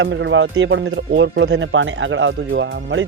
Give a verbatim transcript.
મિત્રો બાબત તે પણ મિત્રો ઓવરફ્લો થઈને પાણી આગળ આવતું જોવા મળી